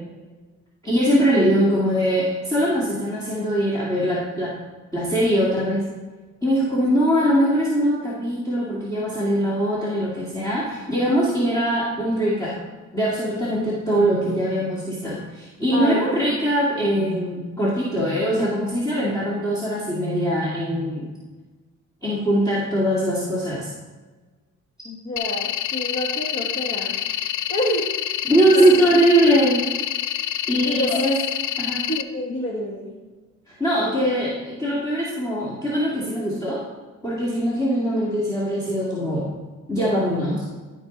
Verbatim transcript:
Y yo siempre le digo como de, solo nos están haciendo ir a ver la, la, la serie otra vez. Y me dijo como, no, a lo mejor es un nuevo capítulo porque ya va a salir la otra y lo que sea. Llegamos y era un recap de absolutamente todo lo que ya habíamos visto. Y no era un recap eh, cortito, ¿eh? O sea, como si se aventaron dos horas y media en, en juntar todas las cosas. Ya, sí, lo que lo que era. No, sí, es horrible. Y después, ajá. Dime, dime, dime. No, que, que lo peor es como, qué bueno que sí me gustó, porque si no, genuinamente sí habría sido como, ya vámonos.